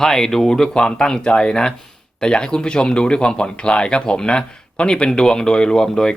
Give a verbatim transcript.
ให้ดูด้วยความตั้งใจนะแต่อยากให้คุณผู้ชมดูด้วยความผ่อนคลายครับผมนะเพราะนี่เป็นดวงโดยรวมโดย